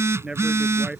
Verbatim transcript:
Never did wife